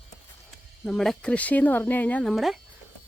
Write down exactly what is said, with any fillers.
നമ്മുടെ കൃഷി എന്ന് പറഞ്ഞു കഴിഞ്ഞാൽ നമ്മുടെ